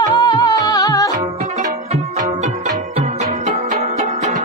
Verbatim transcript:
(no speech)